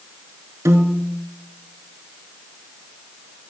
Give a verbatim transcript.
(no speech)